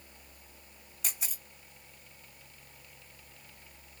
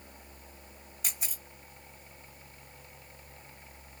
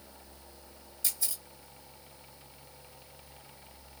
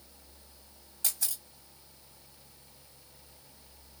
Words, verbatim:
(no speech)